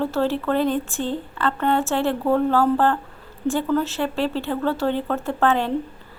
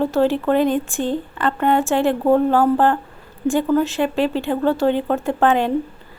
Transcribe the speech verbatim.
তৈরি করে নিচ্ছি। আপনারা চাইলে গোল লম্বা যে কোনো শেপে পিঠাগুলো তৈরি করতে পারেন।